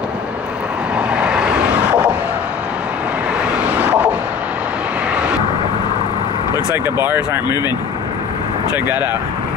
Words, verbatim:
Looks like the bars aren't moving. Check that out.